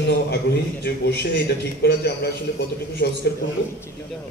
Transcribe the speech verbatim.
আগ্রহী যে বসে এটা ঠিক করা যে আমরা আসলে কতটুকু সংস্কার করব।